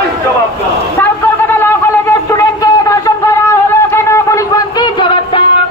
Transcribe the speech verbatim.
South Kolkata ল কলেজের স্টুডেন্টকে ধর্ষণ করা হলো কেন? পুলিশ মন্ত্রী জবাব দাও।